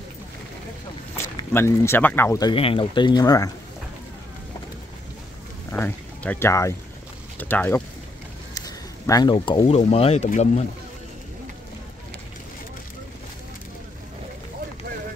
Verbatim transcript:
Mình sẽ bắt đầu từ cái hàng đầu tiên nha mấy bạn. Đây, trời trời trời trời Úc bán đồ cũ đồ mới tùm lum hết.